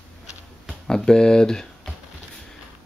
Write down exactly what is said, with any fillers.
my bed,